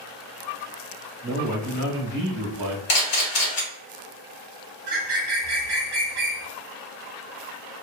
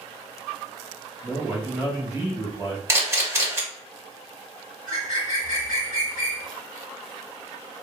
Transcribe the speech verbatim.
No, I do not indeed reply.